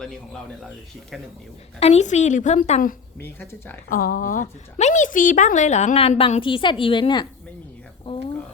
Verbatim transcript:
กรณีของเราเนี่ยเราจะฉีดแค่หนึ่งนิ้วอันนี้ฟรีหรือเพิ่มตังค์มีค่าใช้จ่ายอ๋อไม่มีฟรีบ้างเลยเหรองานบางทีเซตอีเวนต์เนี่ยไม่มีครับ